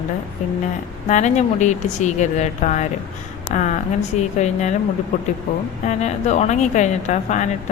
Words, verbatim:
പിന്നെ നനഞ്ഞ മുടിയിട്ട് ചീകരുത് കേട്ടോ ആരും. അങ്ങനെ ചീകി കഴിഞ്ഞാൽ മുടി പൊട്ടിപ്പോവും. ഞാൻ ഇത് ഉണങ്ങി കഴിഞ്ഞിട്ടാണ് ഫാനിട്ട്